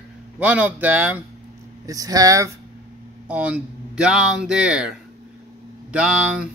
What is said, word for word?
One of them is have on down there, down